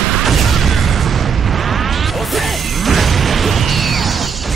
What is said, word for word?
(no speech)